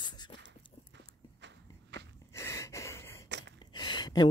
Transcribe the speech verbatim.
And